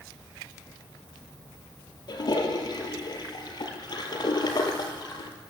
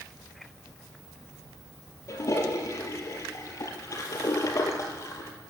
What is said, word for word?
(no speech)